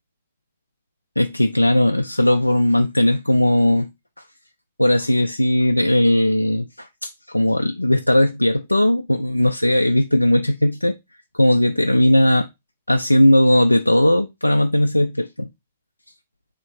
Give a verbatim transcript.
Es que claro, es solo por mantener como, por así decir, eh, como el de estar despierto, o no sé, he visto que mucha gente como que termina haciendo de todo para mantenerse despierto.